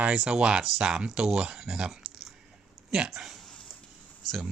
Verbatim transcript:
ลายสวาดสามตัวนะครับเนี่ยเสริม